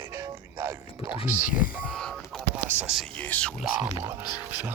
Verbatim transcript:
une à une dans le ciel. Le papa s'asseyait sous l'arbre.